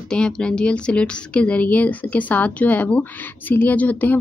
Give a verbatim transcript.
हैं। Pharyngeal slits के ज़रिए के साथ जो है वो सिलिया जो होते हैं